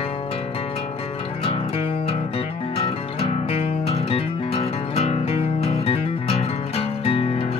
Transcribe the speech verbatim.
(no speech)